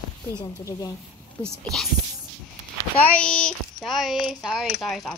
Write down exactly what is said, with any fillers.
Please enter the game. Please. Yes! Sorry! Sorry, sorry, sorry, sorry.